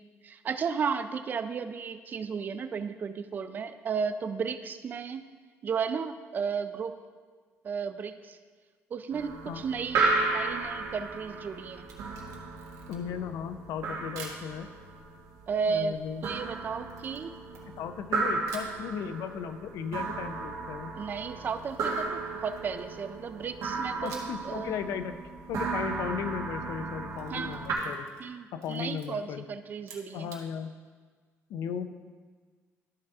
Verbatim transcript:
अच्छा हाँ ठीक है, अभी अभी एक चीज हुई है ना ट्वेंटी ट्वेंटी फोर में, अ, तो ब्रिक्स में जो है ना ग्रुप, ब्रिक्स, उसमें कुछ हाँ, नई नई नई कंट्रीज जुड़ी हैं। समझे ना, हाँ साउथ अफ्रीका उसमें है। अ, और तो ये बताओ कि साउथ अफ्रीका एक साथ में नहीं, एक बार सुना तो इंडिया के टाइम पे उसका है। नहीं, साउथ अफ्रीका तो बहुत पहले से है, मतलब ब्रिक्स में तो okay okay, right right right, okay founding member, sorry sorry, founding हाँ मेंबर, सॉरी। हाँ, हम्म, फाउंडिंग नई मेंबर, कौन सी सॉरी। कंट्रीज जुड़ी हैं? हाँ यार, न्यू